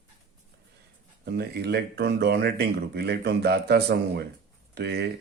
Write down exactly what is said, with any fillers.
અને electron donating group, electron દાતા સમૂહ હોય તો એ